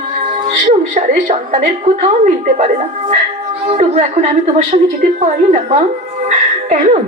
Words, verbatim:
সংসারে সন্তানের কোথাও মিলতে পারে না, তবু এখন আমি তোমার সঙ্গে যেতে পারি না মা। কেন?